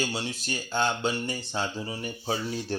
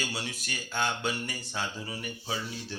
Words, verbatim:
મનુષ્ય આ બંને સાધનોને ફળની